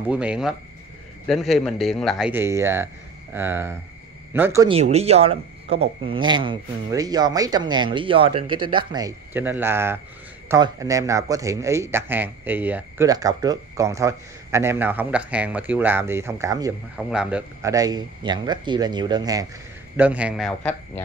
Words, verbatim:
vui miệng lắm. Đến khi mình điện lại thì à, à, nó có nhiều lý do lắm, có một ngàn lý do, mấy trăm ngàn lý do trên cái trái đất này. Cho nên là thôi anh em nào có thiện ý đặt hàng thì cứ đặt cọc trước, còn thôi anh em nào không đặt hàng mà kêu làm thì thông cảm giùm, không làm được. Ở đây nhận rất chi là nhiều đơn hàng, đơn hàng nào khách nhận